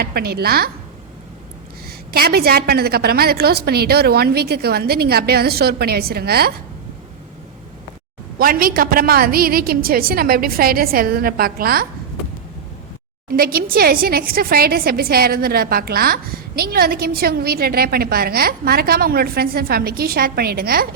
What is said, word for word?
Add பண்ணிடலாம். Cabbage add பண்ணதுக்கப்புறமா அதை க்ளோஸ் பண்ணிவிட்டு ஒரு ஒன் வீக்குக்கு வந்து நீங்கள் அப்படியே வந்து ஸ்டோர் பண்ணி வச்சுருங்க. ஒன் வீக் அப்புறமா வந்து இதே கிம்ச்சி வச்சு நம்ம எப்படி ஃப்ரைட் ரைஸ் செய்கிறதுன்னு பார்க்கலாம். இந்த கிம்ச்சியை வச்சு நெக்ஸ்ட்டு ஃப்ரைட் ரைஸ் எப்படி செய்கிறதுன்றத பார்க்கலாம். நீங்களும் வந்து கிம்ச்சி உங்கள் வீட்டில் ட்ரை பண்ணி பாருங்கள். மறக்காமல் உங்களோட ஃப்ரெண்ட்ஸ் அண்ட் ஃபேமிலிக்கு ஷேர் பண்ணிவிடுங்க.